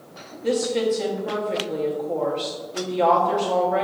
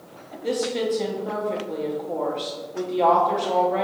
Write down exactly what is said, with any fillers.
This fits in perfectly, of course, with the author's already